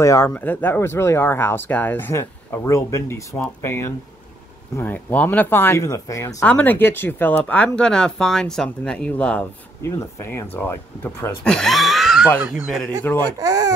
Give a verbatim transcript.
Our, that was really our house, guys. A real bendy swamp fan. All right. Well, I'm gonna find. Even the fans. I'm gonna like, get you, Philip. I'm gonna find something that you love. Even the fans are like depressed by, by the humidity. They're like.